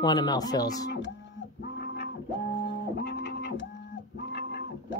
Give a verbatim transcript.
one milliliter fills.